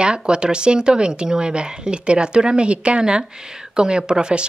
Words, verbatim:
cuatrocientos veintinueve, Literatura Mexicana, con el profesor